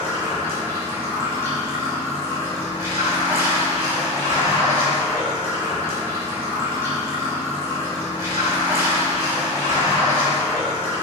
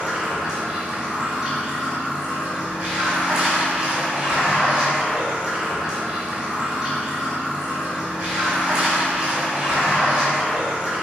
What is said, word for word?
(no speech)